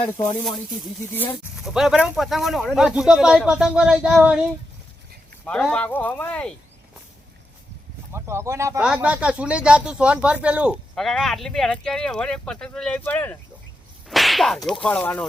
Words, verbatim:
સોની મોની સીધી સીધી યાર બરાબર હું પતંગો નો હળો તું તો પાઈ પતંગો રહી જાય હોની મારો ભાગો હમય અમાર ટોગો ના ભાગ ભાગ કશું લઈ જા તું સોન ભર પેલું કાકા આટલી બે હરજ કરી હવે એક પતંગ તો લેવી પડે ને તાર જો ખળવાનો